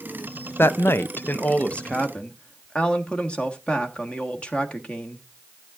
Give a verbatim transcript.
That night, in Olaf's cabin, Alan put himself back on the old track again.